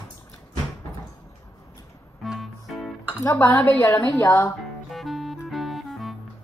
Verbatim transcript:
Các bạn ơi, bây giờ là mấy giờ?